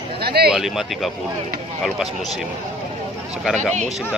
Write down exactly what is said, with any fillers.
dua puluh lima tiga puluh kalau pas musim. Sekarang nggak musim.